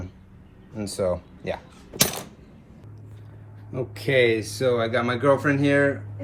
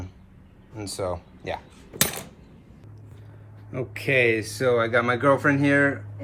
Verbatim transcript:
And so, yeah. Okay, so I got my girlfriend here.